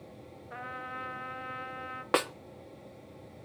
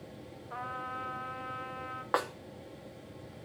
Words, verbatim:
(no speech)